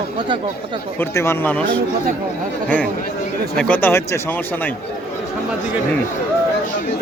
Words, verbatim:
ফুর্তিমান মানুষ। হ্যাঁ, কথা হচ্ছে, সমস্যা নাই।